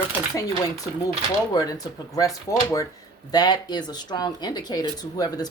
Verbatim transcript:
continuing to move forward and to progress forward, that is a strong indicator to whoever this